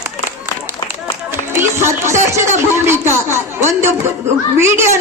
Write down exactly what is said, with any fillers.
please ಹತ್ತು ವರ್ಷದ ಭೂಮಿಕಾ ಒಂದು ವಿಡಿಯೋ